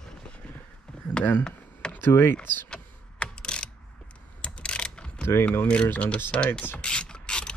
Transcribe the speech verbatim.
and then two eighths, two eight millimeters on the sides.